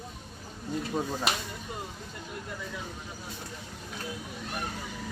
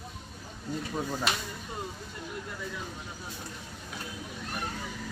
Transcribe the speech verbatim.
Miss করবো না।